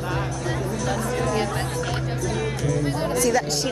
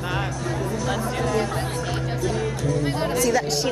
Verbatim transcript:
See that she